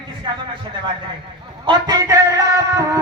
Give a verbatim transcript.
किसका तो शेदे बाजे